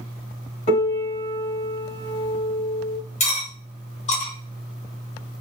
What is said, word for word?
(no speech)